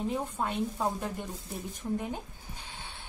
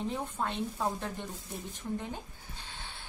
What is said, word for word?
ਨੇ ਉਹ fine powder ਦੇ ਰੂਪ ਦੇ ਵਿੱਚ ਹੁੰਦੇ ਨੇ।